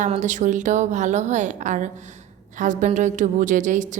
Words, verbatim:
আমাদের শরীরটাও ভালো হয় আর হাজব্যান্ডও একটু বুঝে যে স্ত্রী